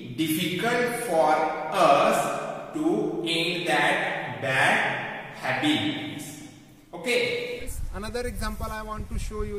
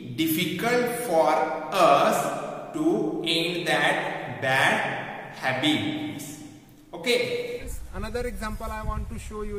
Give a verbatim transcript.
difficult for us to end that bad habits. Okay. Another example I want to show you.